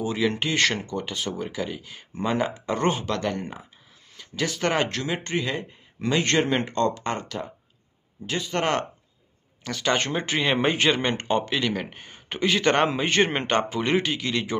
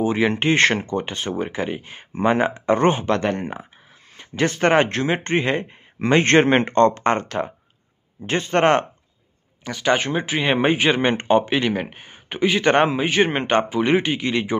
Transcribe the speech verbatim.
Orientation को तस्वर करें, माना रुख बदलना। जिस तरह ज्योमेट्री है मेजरमेंट ऑफ अर्थ, जिस तरह स्टैचोमेट्री है मेजरमेंट ऑफ एलिमेंट, तो इसी तरह मेजरमेंट ऑफ पोलरिटी के लिए जो